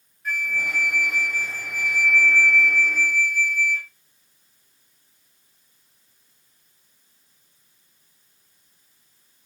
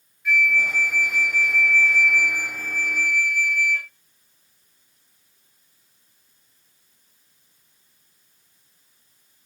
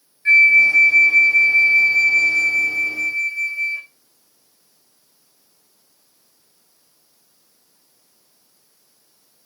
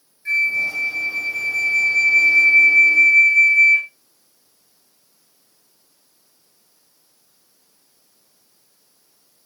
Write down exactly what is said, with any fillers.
(no speech)